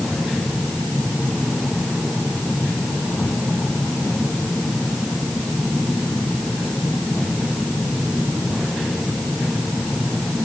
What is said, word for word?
(no speech)